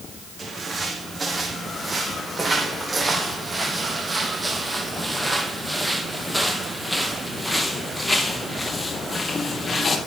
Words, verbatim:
(no speech)